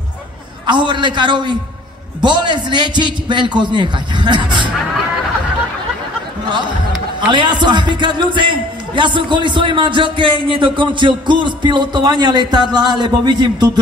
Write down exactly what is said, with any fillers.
A hovorí lekárovi, bolesť liečiť, veľkosť nechať. No. Ale ja som napríklad ľudí, ja som kvôli svojej manželke nedokončil kurz pilotovania lietadla, lebo vidím tu